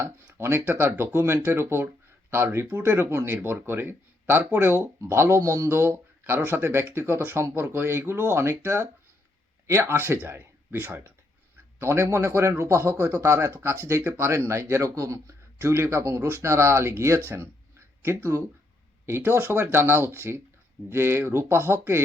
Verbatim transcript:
অনেকটা তার ডকুমেন্টের উপর, তার রিপোর্টের উপর নির্ভর করে। তারপরেও ভালো মন্দ, কারোর সাথে ব্যক্তিগত সম্পর্ক, এইগুলো অনেকটা এ আসে যায় বিষয়টাতে। তো অনেক মনে করেন রূপা হক হয়তো তার এত কাছে যাইতে পারেন নাই, যেরকম টিউলিপ এবং রুশনারা আলী গিয়েছেন। কিন্তু এইটাও সবার জানা উচিত যে রূপা হককে